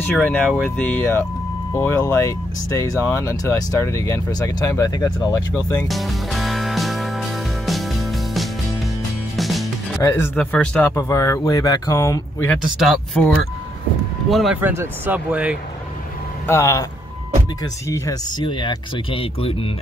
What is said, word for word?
issue right now where the uh, oil light stays on until I start it again for a second time, but I think that's an electrical thing. Alright, this is the first stop of our way back home. We had to stop for one of my friends at Subway uh, because he has celiac, so he can't eat gluten.